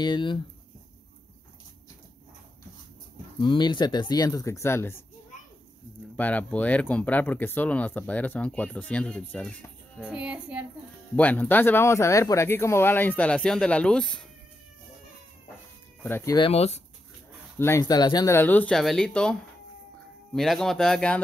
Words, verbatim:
mil setecientos quetzales uh-huh. para poder comprar, porque solo en las tapaderas son cuatrocientos quetzales. Sí, es cierto. Bueno, entonces vamos a ver por aquí cómo va la instalación de la luz. Por aquí vemos la instalación de la luz, Chabelito. Mira cómo te va quedando